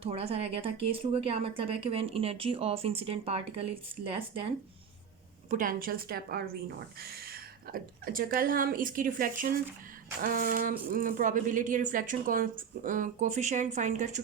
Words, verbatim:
थोड़ा सा रह गया था। केस टू का क्या मतलब है कि when energy of incident particle is less than potential step और वी नॉट। अच्छा, कल हम इसकी reflection probability reflection coefficient find कर चुके